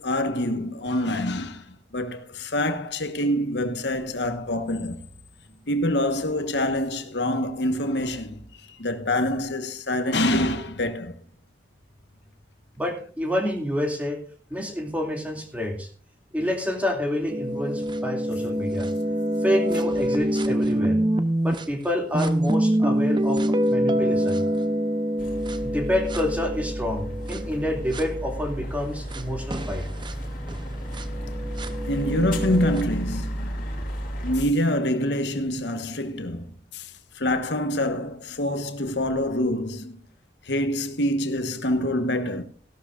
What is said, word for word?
argue online, but fact checking websites are popular. People also challenge wrong information that balances silently better. But even in U S A, misinformation spreads. Elections are heavily influenced by social media. Fake news exists everywhere, but people are most aware of manipulation. Debate culture is strong. In India, debate often becomes emotional fight. In European countries, media regulations are stricter. Platforms are forced to follow rules. Hate speech is controlled better.